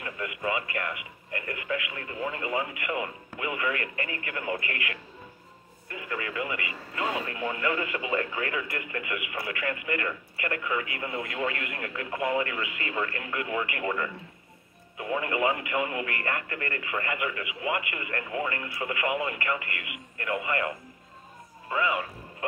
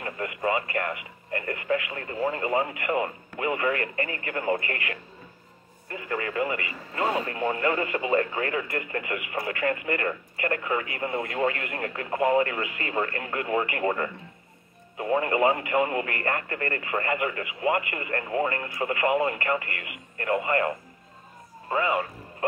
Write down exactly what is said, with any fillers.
of this broadcast, and especially the warning alarm tone, will vary at any given location. This variability, normally more noticeable at greater distances from the transmitter, can occur even though you are using a good quality receiver in good working order. The warning alarm tone will be activated for hazardous watches and warnings for the following counties in Ohio: Brown,